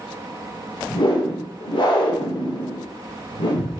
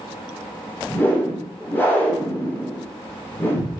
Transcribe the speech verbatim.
(no speech)